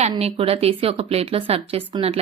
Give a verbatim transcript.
అన్ని కూడా తీసి ఒక ప్లేట్లో సర్వ్ చేసుకున్నట్లయితే